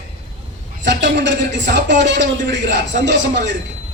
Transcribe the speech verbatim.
சட்டமன்றத்திற்கு சாப்பாடோட வந்து விடுகிறார், சந்தோஷமாக இருக்கு.